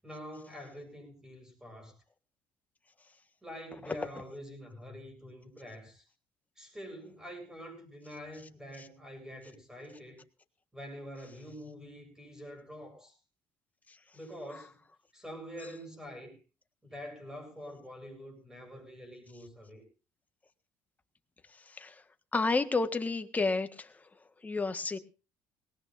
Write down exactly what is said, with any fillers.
Now everything feels fast, like they are always in a hurry to impress. Still, I can't deny that I get excited whenever a new movie teaser drops because somewhere inside that love for Bollywood never really goes away. I totally get your saying.